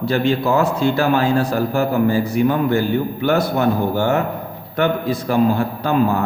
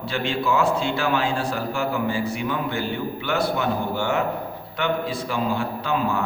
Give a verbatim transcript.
जब ये cos theta minus alpha का मैक्सिमम वैल्यू प्लस वन होगा तब इसका महत्तम मान